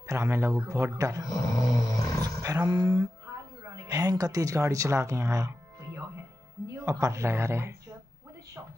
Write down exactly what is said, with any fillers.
फिर हमें लगा बहुत डर। फिर हम भयंकर तेज गाड़ी चला के यहाँ आए और पड़ रहे अरे